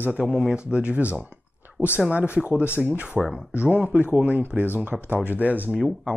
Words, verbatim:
até o momento da divisão. O cenário ficou da seguinte forma: João aplicou na empresa um capital de dez mil a